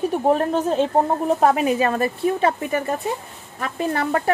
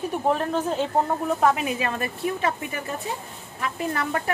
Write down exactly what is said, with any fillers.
কিন্তু গোল্ডেন রোজের এই পণ্যগুলো পাবেন এই যে আমাদের কিউট আপ্পিটার কাছে। আপ্পির নাম্বারটা